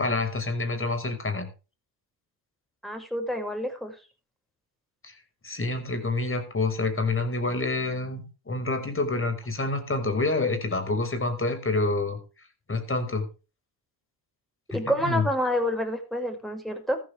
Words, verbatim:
a la estación de metro más cercana. Ah, chuta, igual lejos. Sí, entre comillas, pues, o sea, caminando igual es un ratito, pero quizás no es tanto. Voy a ver, es que tampoco sé cuánto es, pero no es tanto. ¿Y cómo nos vamos a devolver después del concierto?